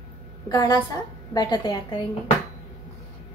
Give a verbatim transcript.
गाढ़ा सा बैटर तैयार करेंगे।